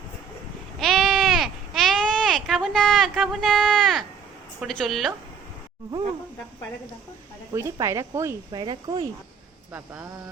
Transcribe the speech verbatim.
এ এ খাবো না খাবো না করে চললো। ওই রে পায়রা কই পায়রা কই বাবা।